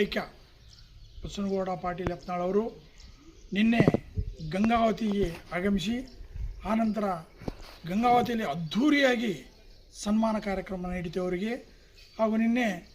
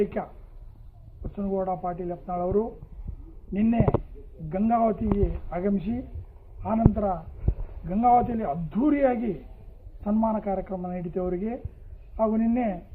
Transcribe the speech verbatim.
ನಾಯಕ ಬಸನಗೌಡ ಪಾಟೀಲ್ ಯತ್ನಾಳ್ ಅವರು ನಿನ್ನೆ ಗಂಗಾವತಿಗೆ ಆಗಮಿಸಿ ಆನಂತರ ಗಂಗಾವತಿಯಲ್ಲಿ ಅದ್ಧೂರಿಯಾಗಿ ಸನ್ಮಾನ ಕಾರ್ಯಕ್ರಮ ನೀಡಿತು ಅವರಿಗೆ. ಹಾಗೂ ನಿನ್ನೆ